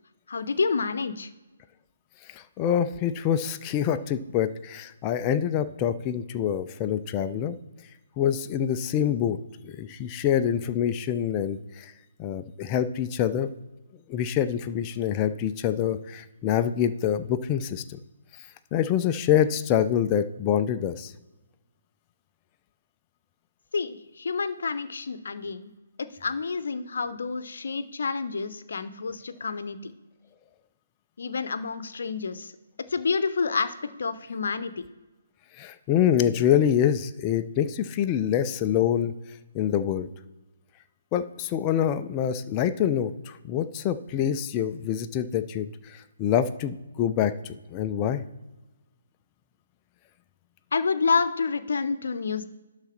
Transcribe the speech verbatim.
How did you manage? Uh, it was chaotic, but I ended up talking to a fellow traveler who was in the same boat. He shared information and uh, helped each other. We shared information and helped each other navigate the booking system. Now, it was a shared struggle that bonded us. See, human connection again. It's amazing how those shared challenges can foster community, even among strangers. It's a beautiful aspect of humanity. Mm, it really is. It makes you feel less alone in the world. Well, so on a, a lighter note, what's a place you've visited that you'd love to go back to and why? I would love to return to New Zealand.